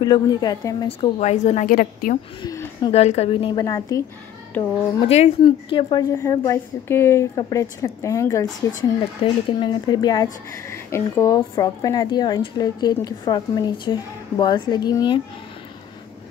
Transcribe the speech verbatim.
लोग मुझे कहते हैं मैं इसको बॉयज़ बना के रखती हूँ, गर्ल कभी नहीं बनाती। तो मुझे इसके ऊपर जो है बॉयज़ के कपड़े अच्छे लगते हैं, गर्ल्स के अच्छे नहीं लगते, लेकिन मैंने फिर भी आज इनको फ़्रॉक पहना दिया। ऑरेंज कलर के इनकी फ़्रॉक में नीचे बॉल्स लगी हुई हैं।